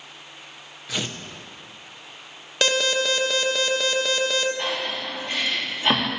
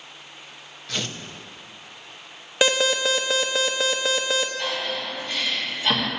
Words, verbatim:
(no speech)